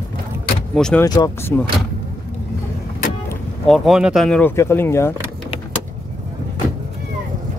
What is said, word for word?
Mashinaning choq qismi. Orqa oyna tonirovka qilingan.